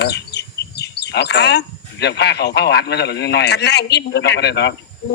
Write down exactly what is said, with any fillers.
เอาครับเดี๋ยวผ้าเขาผ้าวัดไม่ใช่หรือน้อยๆทำได้ยิ่งเดี๋ยวเราก็ได้เนาะ